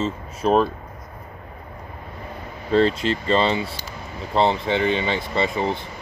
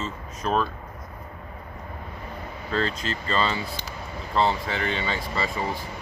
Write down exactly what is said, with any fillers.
short, very cheap guns. They call them Saturday night specials.